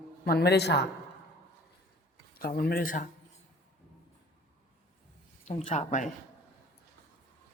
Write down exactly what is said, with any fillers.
มันไม่ได้ฉากจอมันไม่ได้ฉากต้องฉากไป